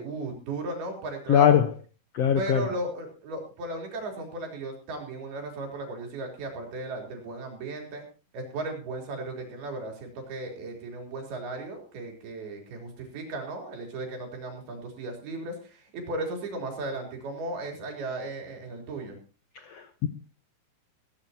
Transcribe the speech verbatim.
uh, duro, ¿no? Para el trabajo. Claro, claro, Pero claro. lo, lo- por la única razón por la que yo también, una de las razones por la cual yo sigo aquí, aparte de la- del buen ambiente, es por el buen salario que tiene, la verdad. Siento que eh, tiene un buen salario que, que, que justifica, ¿no? El hecho de que no tengamos tantos días libres. Y por eso sigo más adelante. ¿Y cómo es allá eh, eh, en el tuyo?